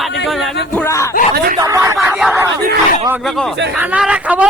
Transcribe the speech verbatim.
আজি ডবল পানী হ'ব আজি খানা খাব